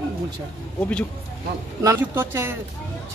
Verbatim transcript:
বলছে অভিযোগ না যুক্ত হচ্ছে